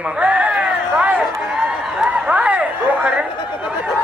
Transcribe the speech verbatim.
काय काय